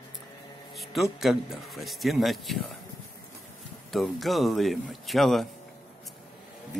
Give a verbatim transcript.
Что когда в хвосте начало, то в голове мочало.